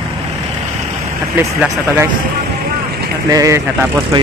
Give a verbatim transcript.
At least last na to guys. At least natapos ko